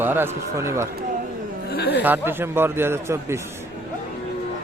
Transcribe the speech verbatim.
আজকে শনিবার সাত ডিসেম্বর দুই হাজার চব্বিশ।